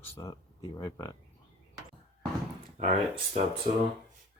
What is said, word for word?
Stop. Be right back. All right, step two.